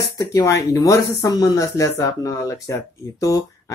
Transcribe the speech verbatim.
किंवा इन्व्हर्स संबंध असल्याचं आपल्याला लक्षात येतो.